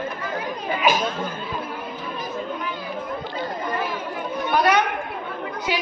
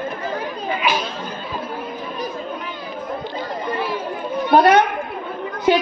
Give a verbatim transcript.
बघा